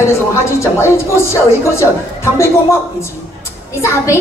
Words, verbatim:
的时候，他就讲我，哎，够笑，一够笑。唐伯讲我唔是，你是阿伯。